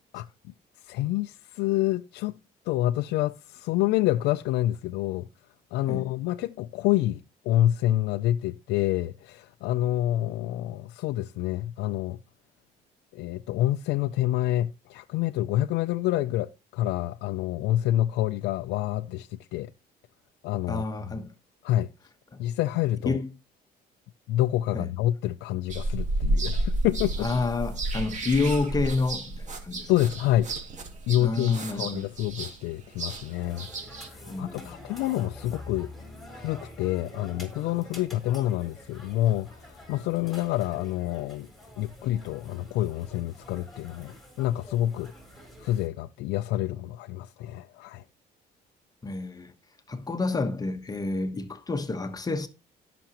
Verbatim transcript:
あ、泉質、ちょっと私はその面では詳しくないんですけど、あうん。の、まあ、結構濃い温泉が出てて、あの、そうですね、あの、えっと、温泉の手前、ひゃくメートル、ごひゃくメートルぐらいから、あの、温泉の香りがわーってしてきて、あの、ああ、あはい。実際入ると、ゆ、どこかが治はい。ってる感じがするっていう。ああ、あの、硫黄系の、みたいな感じですか？そうです。はい。硫黄系のああ、なるほど。香りがすごくしてきますね。あと、建物もすごく古くて、あの、木造の古い建物なんですけれども、まあ、それを見ながら、あの、ゆっくりと、あの、濃い温泉に浸かるっていうのも、なんかすごく風情があって癒されるものがありますね。はい。えー、八甲田山って、えー行くとしたらアクセス